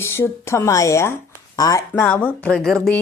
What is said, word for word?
വിശുദ്ധമായ ആത്മാവ് പ്രകൃതി